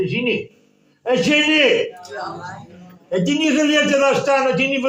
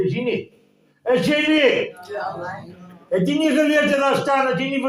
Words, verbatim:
Ġini. Ġini. Ġini għal-jadda l-astana, ġini